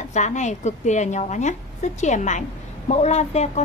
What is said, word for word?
Giá này cực kỳ là nhỏ nhé, rất trẻ mảnh. Mẫu laser con